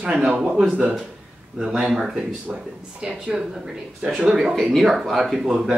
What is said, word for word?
I know, what was the, the landmark that you selected? Statue of Liberty. Statue of Liberty. Okay, New York. A lot of people have been